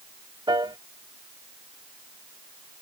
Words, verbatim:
(no speech)